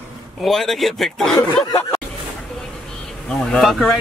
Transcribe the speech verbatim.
Why'd I get picked up? Oh my god. Fuck her right